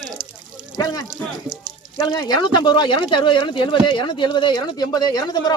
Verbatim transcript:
கேளுங்க கேளுங்க இருநூத்தி ஐம்பது ரூபா இருநூத்தி அறுபது இருநூத்தி எழுபது இருநூத்தி எழுபது இருநூத்தி எண்பது இருநூத்தி ஐம்பது ரூபா